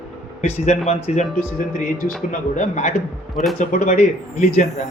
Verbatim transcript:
మీరు season one season two season three ఏది చూసుకున్నా కూడా మ్యాట్ మోరల్ సపోర్ట్ వాడి రిలీజియన్ రా.